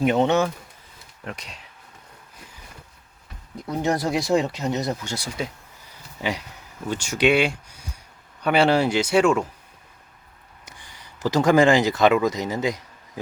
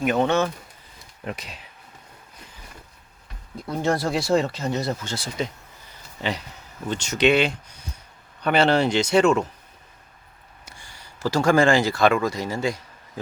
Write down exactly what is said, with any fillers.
경우는 이렇게 운전석에서 이렇게 앉아서 보셨을 때 네, 우측에 화면은 이제 세로로, 보통 카메라는 이제 가로로 되어 있는데